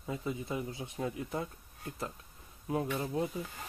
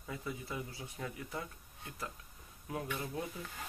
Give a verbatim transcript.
А эту деталь нужно снять и так, и так. Много работы.